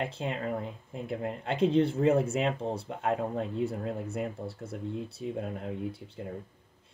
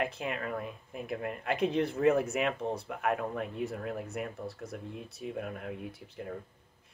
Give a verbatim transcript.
I can't really think of any. I could use real examples, but I don't like using real examples because of YouTube. I don't know how YouTube's going to